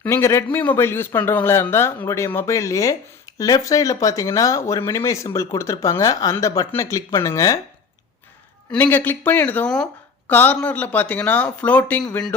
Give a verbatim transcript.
நீங்கள் Redmi mobile use பண்ணுறவங்களா இருந்தால் உங்களுடைய மொபைல்லையே லெஃப்ட் சைடில் பார்த்தீங்கன்னா ஒரு மினிமைஸ் சிம்பிள் கொடுத்துருப்பாங்க. அந்த பட்டனை கிளிக் பண்ணுங்கள். நீங்கள் கிளிக் பண்ணிட்டதும் கார்னரில் பார்த்தீங்கன்னா ஃப்ளோட்டிங் விண்டோ